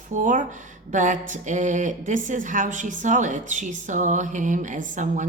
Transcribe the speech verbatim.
for, but uh, this is how she saw it. She saw him as someone